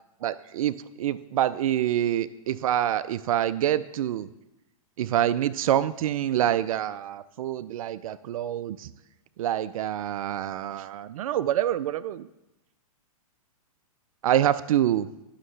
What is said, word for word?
But if if but if if I if I get to if I need something like uh, food, like uh, clothes, like uh, no no whatever whatever, I have to